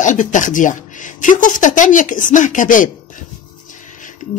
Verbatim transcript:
قلب التخديع. في كفتة تانية اسمها كباب،